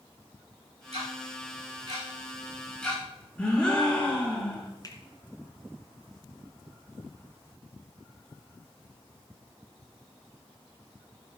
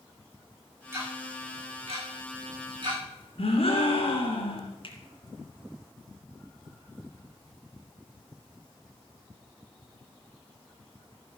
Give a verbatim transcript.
(no speech)